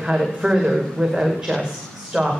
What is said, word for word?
cut it further without just stopping.